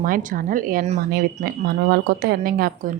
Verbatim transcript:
My channel earn money with me. మన వాళ్ళ కొత్త ఎర్నింగ్ యాప్ గురించి